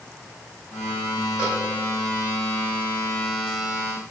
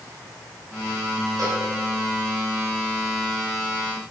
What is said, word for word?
(no speech)